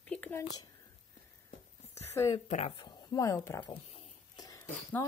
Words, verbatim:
piknąć w prawo, moją prawą. No